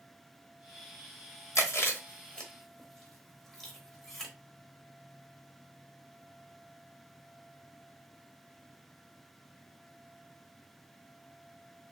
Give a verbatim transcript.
(no speech)